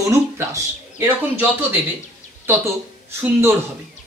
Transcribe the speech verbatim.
অনুপ্রাস এরকম যত দেবে তত সুন্দর হবে।